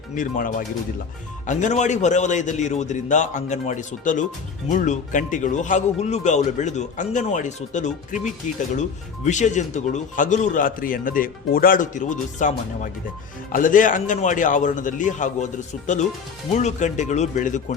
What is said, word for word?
ನಿರ್ಮಾಣವಾಗಿರುವುದಿಲ್ಲ. ಅಂಗನವಾಡಿ ಹೊರವಲಯದಲ್ಲಿ ಇರುವುದರಿಂದ ಅಂಗನವಾಡಿ ಸುತ್ತಲೂ ಮುಳ್ಳು, ಕಂಟಿಗಳು ಹಾಗೂ ಹುಲ್ಲುಗಾವಲು ಬೆಳೆದು ಅಂಗನವಾಡಿ ಸುತ್ತಲೂ ಕ್ರಿಮಿಕೀಟಗಳು, ವಿಷಜಂತುಗಳು ಹಗಲು ರಾತ್ರಿ ಎನ್ನದೆ ಓಡಾಡುತ್ತಿರುವುದು ಸಾಮಾನ್ಯವಾಗಿದೆ. ಅಲ್ಲದೆ ಅಂಗನವಾಡಿ ಆವರಣದಲ್ಲಿ ಹಾಗೂ ಅದರ ಸುತ್ತಲೂ ಮುಳ್ಳು ಕಂಟೆಗಳು ಬೆಳೆದುಕೊಂಡು